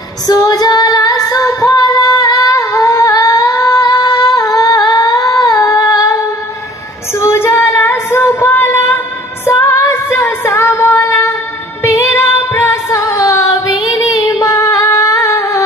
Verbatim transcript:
सुजला सुफला सुजला सुफला शस्य श्यामला